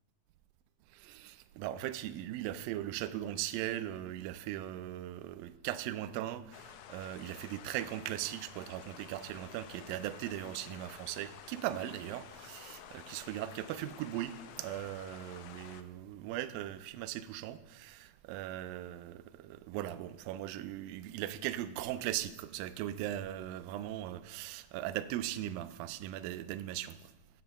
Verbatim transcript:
Bah, en fait, il- lui, il a fait euh, Le Château dans le ciel, euh, il a fait euh, Quartier lointain, euh, il a fait des très grands classiques. Je pourrais te raconter Quartier lointain, qui a été adapté d'ailleurs au cinéma français, qui est pas mal d'ailleurs, euh, qui se regarde, qui a pas fait beaucoup de bruit, euh, mais euh, ouais, un film assez touchant. Euh, voilà, bon, enfin moi, je, il a fait quelques grands classiques comme ça, qui ont été euh, vraiment euh, adaptés au cinéma, enfin cinéma d'a- d'animation.